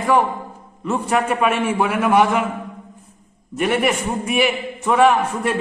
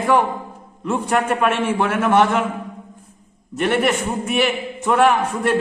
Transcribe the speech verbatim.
Loop ছাড়তে পারেনি বরেণ্য মহাজন। জেলেদের সুদ দিয়ে চোরা সুদে